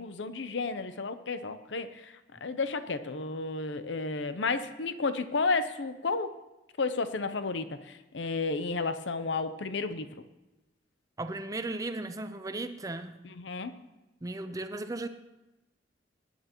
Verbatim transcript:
confusão de gênero, sei lá o que, sei lá o que. Deixa quieto. É, mas me conte, qual é sua, qual foi sua cena favorita é, em relação ao primeiro livro? Ao primeiro livro, minha cena favorita? Uhum. Meu Deus, mas é que eu já